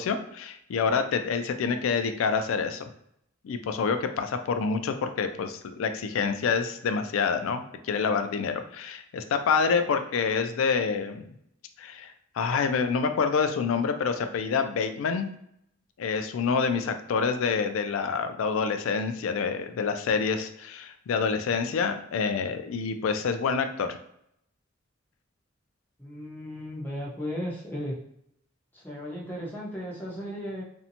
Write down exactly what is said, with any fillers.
y ahora te, él se tiene que dedicar a hacer eso. Y pues obvio que pasa por mucho porque pues la exigencia es demasiada, ¿no? Que quiere lavar dinero. Está padre porque es de... Ay, no me acuerdo de su nombre, pero se apellida Bateman. Es uno de mis actores de, de la de adolescencia, de, de las series de adolescencia. Eh, y pues es buen actor. Mm, vea pues, eh, se oye interesante esa serie.